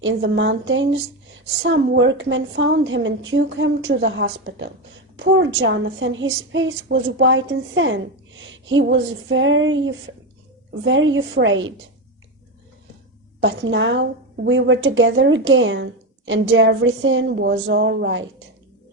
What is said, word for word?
in the mountains, some workmen found him and took him to the hospital. Poor Jonathan, his face was white and thin. He was very, very afraid. But now we were together again, and everything was all right.